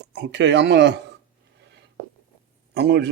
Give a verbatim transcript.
Okay, I'm gonna I'm gonna